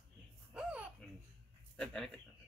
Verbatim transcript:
Hmm. Tag, ano tag?